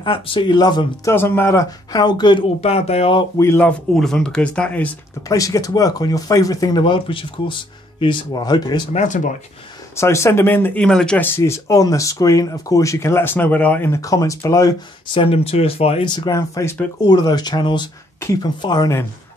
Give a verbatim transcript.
Absolutely love them. Doesn't matter how good or bad they are, we love all of them because that is the place you get to work on your favourite thing in the world, which of course is, well I hope it is, a mountain bike. So send them in, the email address is on the screen. Of course you can let us know where they are in the comments below. Send them to us via Instagram, Facebook, all of those channels. Keep them firing in.